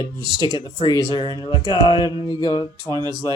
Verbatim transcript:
You stick it in the freezer, and you're like, oh, and you go twenty minutes later.